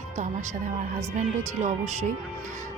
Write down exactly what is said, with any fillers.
তো আমার সাথে আমার হাজব্যান্ডও ছিল অবশ্যই।